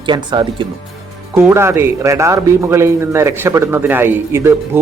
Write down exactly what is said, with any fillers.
ക്കാൻ സാധിക്കുന്നു. കൂടാതെ റഡാർ ബീമുകളിൽ നിന്ന് രക്ഷപ്പെടുന്നതിനായി ഇത്